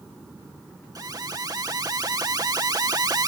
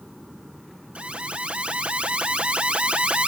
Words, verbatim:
(no speech)